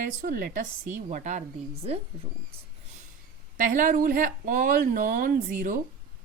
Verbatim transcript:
So let us see what are these rules. पहला rule है all non zero